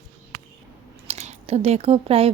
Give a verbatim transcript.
তো দেখো প্রায়